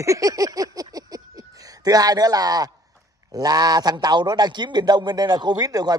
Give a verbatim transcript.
Thứ hai nữa là là thằng Tàu nó đang chiếm Biển Đông nên là Covid ở ngoài